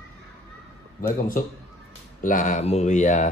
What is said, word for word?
với công suất là mười